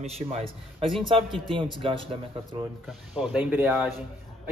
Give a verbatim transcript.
mexer mais. Mas a gente sabe que tem um desgaste da mecatrônica, ó, da embreagem.